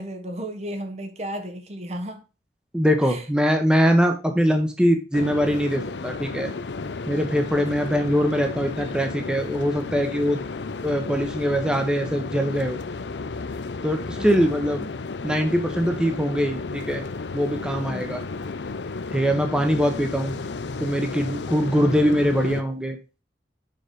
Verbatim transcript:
दो, ये हमने क्या देख लिया। देखो, मैं मैं ना अपने लंग्स की जिम्मेवारी नहीं दे सकता, ठीक है। मेरे फेफड़े में, बेंगलोर में रहता हूँ, इतना ट्रैफिक है, हो सकता है कि वो पॉल्यूशन की वजह से आधे ऐसे जल गए हो, तो स्टिल मतलब नाइन्टी परसेंट तो ठीक होंगे ही, ठीक है, वो भी काम आएगा, ठीक है। मैं पानी बहुत पीता हूँ, तो मेरी किड गुर्दे भी मेरे बढ़िया होंगे।